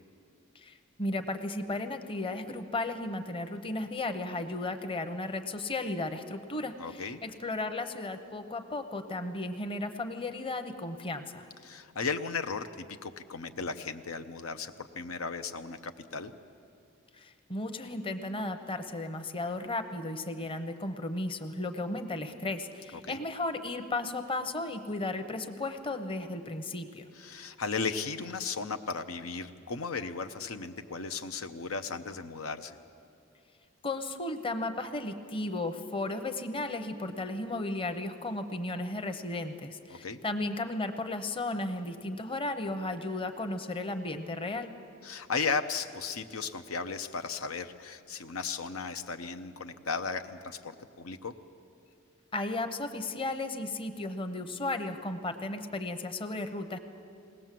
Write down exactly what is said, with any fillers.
Mira, participar en actividades grupales y mantener rutinas diarias ayuda a crear una red social y dar estructura. Ok. Explorar la ciudad poco a poco también genera familiaridad y confianza. ¿Hay algún error típico que comete la gente al mudarse por primera vez a una capital? Muchos intentan adaptarse demasiado rápido y se llenan de compromisos, lo que aumenta el estrés. Ok. Es mejor ir paso a paso y cuidar el presupuesto desde el principio. Al elegir una zona para vivir, ¿cómo averiguar fácilmente cuáles son seguras antes de mudarse? Consulta mapas delictivos, foros vecinales y portales inmobiliarios con opiniones de residentes. ¿Ok? También caminar por las zonas en distintos horarios ayuda a conocer el ambiente real. ¿Hay apps o sitios confiables para saber si una zona está bien conectada en transporte público? Hay apps oficiales y sitios donde usuarios comparten experiencias sobre rutas